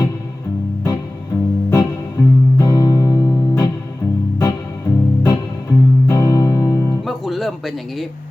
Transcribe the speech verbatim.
เมื่อคุณเริ่มเป็นอย่างนี้